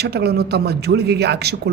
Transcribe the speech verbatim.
ಚಟಗಳನ್ನು ತಮ್ಮ ಜೋಳಿಗೆಗೆ ಹಾಕಿಸಿಕೊಳ್ಳುವ